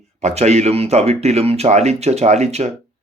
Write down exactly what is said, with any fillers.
പച്ചയിലും തവിട്ടിലും ചാലിച്ച ചാലിച്ച്